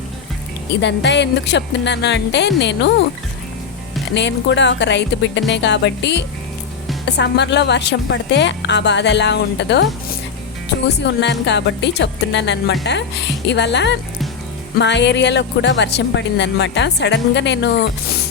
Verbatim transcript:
ఇదంతా ఎందుకు చెప్తున్నాను అంటే నేను నేను కూడా ఒక రైతు బిడ్డనే కాబట్టి సమ్మర్లో వర్షం పడితే ఆ బాధ ఎలా ఉంటుందో చూసి ఉన్నాను కాబట్టి చెప్తున్నాను అనమాట. ఇవాళ మా ఏరియాలో కూడా వర్షం పడింది అనమాట. సడన్గా నేను